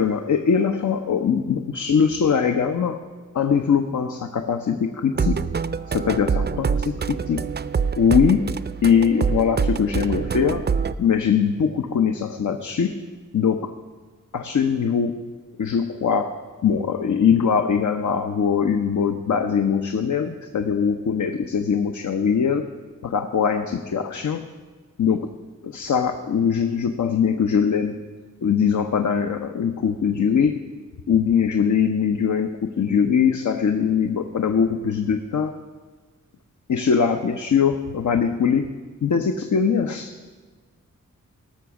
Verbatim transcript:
Et, et l'enfant, le saura également en développant sa capacité critique, c'est-à-dire sa pensée critique. Oui, et voilà ce que j'aimerais faire, mais j'ai beaucoup de connaissances là-dessus. Donc, à ce niveau, je crois, bon, il doit également avoir une bonne base émotionnelle, c'est-à-dire reconnaître ses émotions réelles par rapport à une situation. Donc, ça, je, je pense bien que je l'aide, disons, pendant une courte durée, ou bien je l'ai aimé durant une courte durée, ça, je l'ai aimé pendant beaucoup plus de temps. Et cela, bien sûr, va découler des expériences.